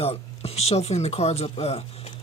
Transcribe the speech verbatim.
Uh, shuffling the cards up uh,